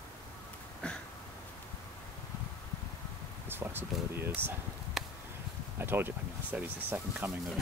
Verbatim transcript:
His flexibility is, I told you, I mean, I said he's the second coming of